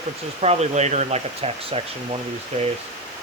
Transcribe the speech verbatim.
which is probably later in like a text section one of these days.